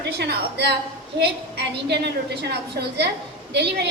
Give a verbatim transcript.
rotation of the head and internal rotation of shoulder. Delivery